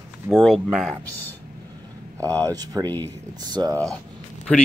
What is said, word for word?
world maps. Uh, it's pretty, it's uh,